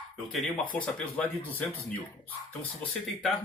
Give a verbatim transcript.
eu teria uma força-peso lá de duzentos newtons. Então, se você deitar